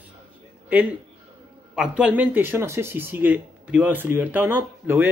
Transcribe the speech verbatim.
Él actualmente, yo no sé si sigue privado de su libertad o no, lo voy a